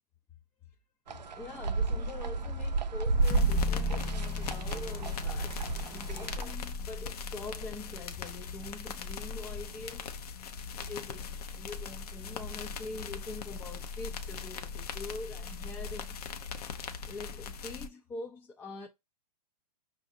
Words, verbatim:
Yeah, December also makes courses different. It's not loud or fast. It's awesome, but it's soft and fragile. You don't dream ideal. You do. You don't think honestly. You think about peace, stability, growth, and hearing. Like these hopes are